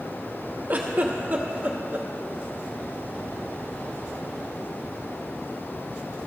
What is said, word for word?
(no speech)